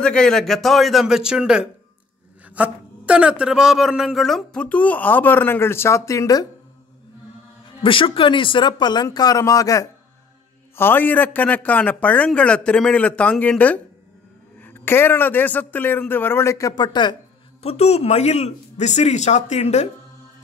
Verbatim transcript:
കയ്യിൽ ഗതായുധം വെച്ചുണ്ട് അത്തന തിരുവാഭരണങ്ങളും പുതു ആഭരണങ്ങൾ ചാത്തിണ്ട് விஷுக்கனி சிறப்பு அலங்காரமாக ஆயிரக்கணக்கான பழங்களை திருமேனியில் தாங்கிண்டு கேரள தேசத்திலிருந்து வரவழைக்கப்பட்ட புது மயில் விசிறி சாத்திண்டு